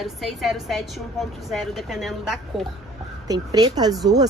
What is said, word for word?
zero seis, zero sete, um ponto zero, dependendo da cor. Tem preta, azul,